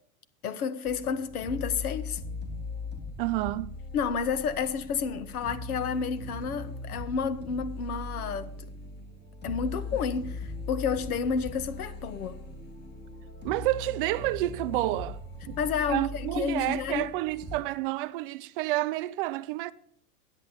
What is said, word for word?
Eu fui, fez quantas perguntas? Seis? Aham. Não, mas essa, essa, tipo assim, falar que ela é americana é uma, uma, uma- é muito ruim, porque eu te dei uma dica super boa. Mas eu te dei uma dica boa. Mas é É algo uma que, que a gente mulher que é já. política, mas não é política e é americana. Quem mais